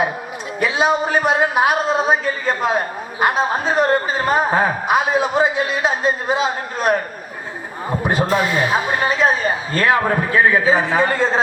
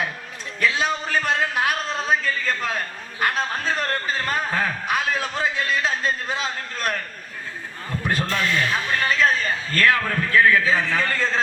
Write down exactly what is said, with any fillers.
எல்லா ஊர்லயும் பாருங்க நாரதரை தான் கேள்வி கேட்பாங்க. ஆனா வந்திருக்கவர் எப்படி தெரியுமா, ஆளுகளை பூரா கேள்வி கேட்டு அஞ்சு அஞ்சு பேரா அனுப்பிடுவாரு. அப்படி சொல்லாதீங்க, அப்படி நினைக்காதீங்க. ஏன் அவர் எப்படி கேள்வி கேட்கிறாரு கேள்வி கேட்கிறாரு